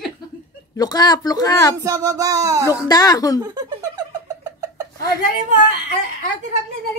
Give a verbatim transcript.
Look up, look up. Sa baba. Look down. Oh, dali mo. Ate Raplin, dali.